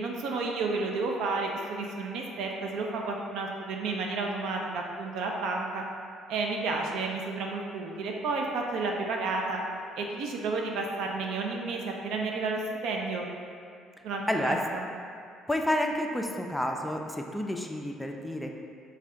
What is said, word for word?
Non sono io che lo devo fare, visto che sono inesperta, se lo fa qualcun altro per me in maniera automatica, appunto la banca, ehm, mi piace, mi sembra molto utile. E poi il fatto della prepagata, e tu dici proprio di passarmeli ogni mese appena mi arriva lo stipendio su un'altra Allora, s carta? puoi fare anche in questo caso, se tu decidi per dire